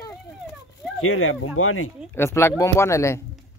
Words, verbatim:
Chia là bonbon này. Plak bonbon này.